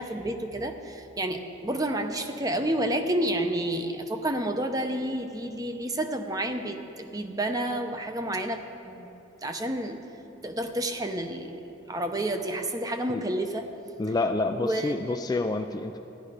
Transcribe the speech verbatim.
في البيت وكده، يعني برضه أنا ما عنديش فكرة أوي، ولكن يعني أتوقع إن الموضوع ده ليه ليه ليه ليه setup معين بيت بيتبنى وحاجة معينة عشان تقدر تشحن العربية دي. حاسة دي حاجة مكلفة لا لا و بصي بصي هو انت انت